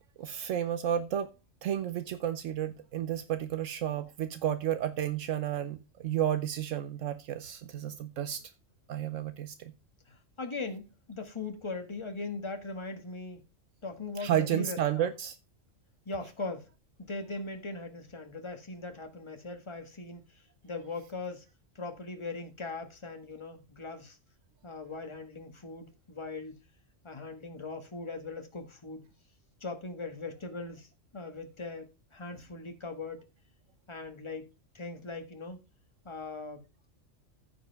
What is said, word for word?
famous, or the thing which you considered in this particular shop which got your attention and your decision that yes, this is the best I have ever tasted? Again, the food quality. Again, that reminds me talking about Hygiene Lucky restaurant. standards. Yeah, of course. They they maintain hygiene standards. I've seen that happen myself. I've seen the workers properly wearing caps and you know gloves uh, while handling food, while uh, handling raw food as well as cooked food, chopping veg- vegetables uh, with their hands fully covered, and like things like you know uh,